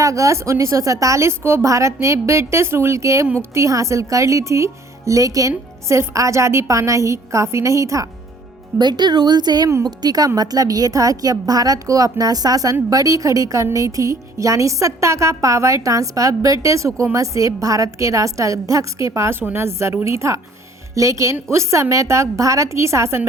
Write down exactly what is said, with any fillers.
अगस्त उन्नीस सौ सैंतालीस को भारत ने ब्रिटिश रूल के मुक्ति हासिल कर ली थी, लेकिन सिर्फ आज़ादी पाना ही काफ़ी नहीं था। ब्रिटिश रूल से मुक्ति का मतलब ये था कि अब भारत को अपना शासन बड़ी खड़ी करनी थी, यानी सत्ता का पावर ट्रांसफर ब्रिटिश हुकूमत से भारत के राष्ट्राध्यक्ष के पास होना ज़रूरी था। लेकिन उस समय तक भारत की शासन